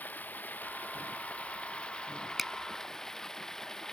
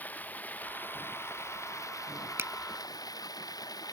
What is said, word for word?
(no speech)